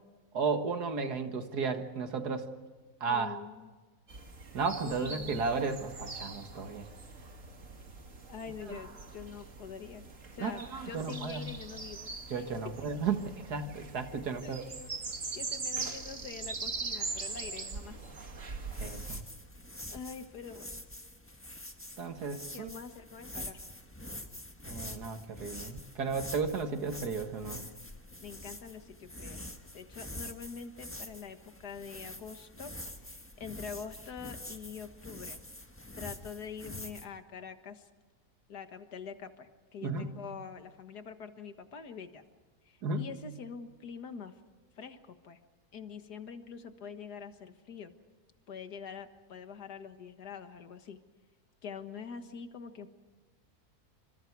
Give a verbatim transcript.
o uno mega industrial. Nosotros, ah, no, con dos ventiladores nos parchamos todo bien. Ay, no, yo, yo no podría. O sea, no, no, yo, yo no puedo. Yo no vivo. Yo, yo no puedo. Exacto, exacto, yo no puedo. Que se me da menos de la cocina, pero el aire jamás. Eso. Ay, pero... Entonces... ¿Qué más hacer con el calor? Eh, no, qué horrible. Pero, ¿te gustan los sitios fríos o no? Me encantan los sitios fríos. De hecho, normalmente para la época de agosto, entre agosto y octubre, trato de irme a Caracas, la capital de acá, pues, que yo uh-huh. tengo la familia por parte de mi papá vive allá. Uh-huh. Y ese sí es un clima más fresco, pues. En diciembre incluso puede llegar a ser frío, puede llegar a, puede bajar a los diez grados, algo así. Que aún no es así como que